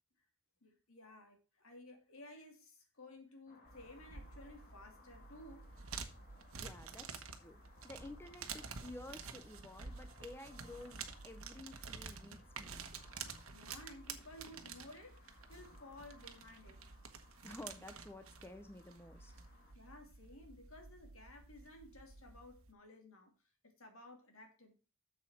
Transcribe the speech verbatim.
Y- Yeah, I, A I is going to save and actually faster too. Yeah, that's true. The internet took years to evolve, but A I grows every few weeks. Yeah, and people who ignore it will fall behind it. Oh, that's what scares me the most. Yeah, same. Because the gap isn't just about knowledge now, it's about adaptive.